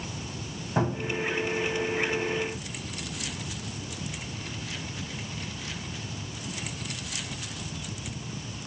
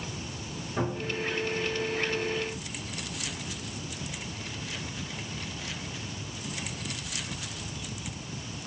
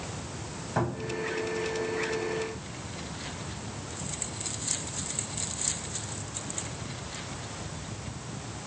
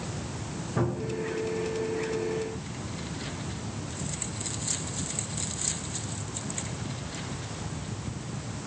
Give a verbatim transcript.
(no speech)